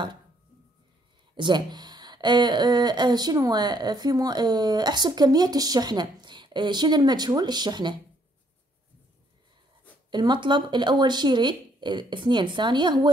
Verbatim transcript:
زين. آه آه شنو في مو آه احسب كمية الشحنة. آه شنو المجهول؟ الشحنة. المطلب الأول شي يريد اثنين ثانية هو